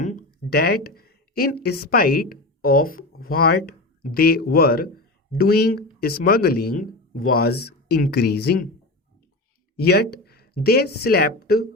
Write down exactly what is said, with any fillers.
that in spite of what they were doing, smuggling was increasing. Yet they slept